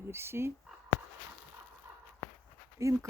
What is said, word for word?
вірші. Інколи